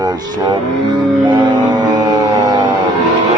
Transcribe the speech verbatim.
Sabi